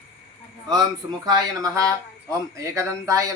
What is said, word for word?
ओम सुमुखाय नमः। ओम एकदंताय